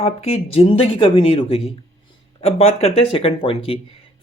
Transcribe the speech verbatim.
आपकी ज़िंदगी कभी नहीं रुकेगी। अब बात करते हैं सेकंड पॉइंट की,